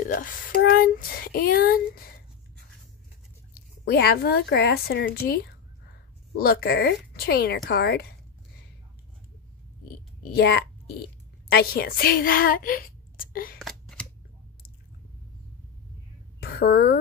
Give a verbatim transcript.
the front, and we have a Grass Energy Looker trainer card. Yeah, I can't say that. Per